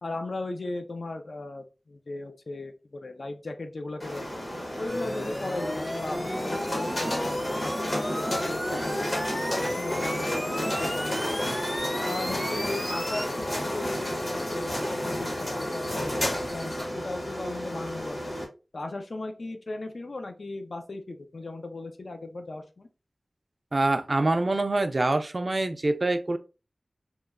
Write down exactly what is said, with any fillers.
আর আমরা ওই যে তোমার আহ, যে হচ্ছে কি করে লাইফ জ্যাকেট যেগুলোকে বলে, ওইগুলো ওদেরকে পরাই দিই। বা আমিও হচ্ছে ওদেরকে আর হচ্ছে আচার ক্ষেত্রে যে প্যান্ট, এটাও কিন্তু আমাদের বানানো দরকার। তো আসার সময় কি ট্রেনে ফিরবো নাকি বাসেই ফিরবো, তুমি যেমনটা বলেছিলে আগের বার যাওয়ার সময়? আ আমার মনে হয় যাওয়ার সময় যেটাই করে